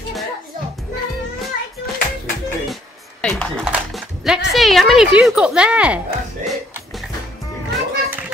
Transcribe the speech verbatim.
Let's see, how many have you got there? That's it.